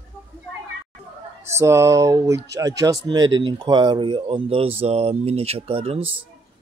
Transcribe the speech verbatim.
So we, I just made an inquiry on those uh, miniature gardens.